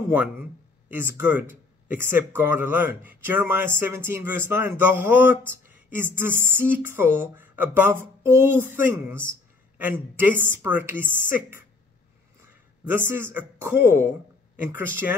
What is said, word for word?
one is good except God alone. Jeremiah seventeen verse nine, the heart is deceitful above all things and desperately sick. This is a core in Christianity.